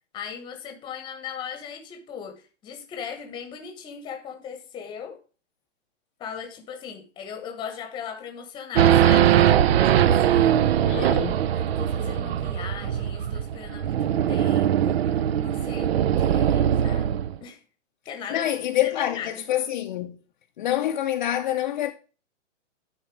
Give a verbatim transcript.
Aí você põe o nome da loja e, tipo, descreve bem bonitinho o que aconteceu. Fala, tipo assim, eu, eu gosto de apelar pro emocional. Estou fazendo uma viagem, estou esperando há muito tempo. Não sei o que, sabe? É nada Não, e, e detalhe, que é tipo assim, não recomendada, não ver